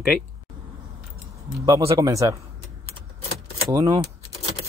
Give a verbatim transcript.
Ok, vamos a comenzar. Uno,